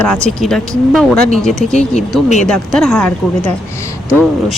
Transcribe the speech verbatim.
আছে কিনা, কিংবা ওরা নিজে থেকেই কিন্তু মেয়ে ডাক্তার হায়ার করে দেয়। তো